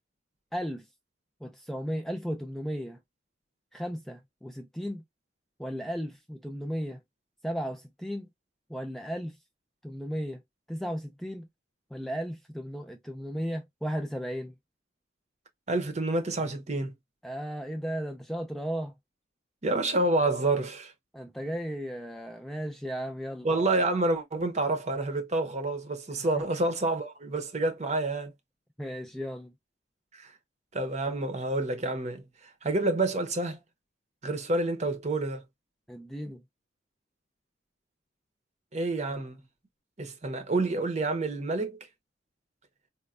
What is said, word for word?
ألف وتسعمية ألف وتمنمية خمسة وستين ولا ألف وتمنمية سبعة وستين ولا ألف تمنمية تسعة وستين ولا ألف تمنمية واحد وسبعين؟ ألف وتمنمية تسعة وستين. اه ايه ده ده انت شاطر اه. يا باشا ما بهزرش. انت جاي آه، ماشي يا عم يلا. والله يا عم انا ما كنت اعرفها، انا هبتها وخلاص، بس سؤال سؤال صعب قوي بس جت معايا يعني. ماشي يلا. طب يا عم هقول لك يا عم، هجيب لك بقى سؤال سهل غير السؤال اللي انت قلته لي ده. اديني. ايه يا عم، استنى قول لي قول لي يا عم، الملك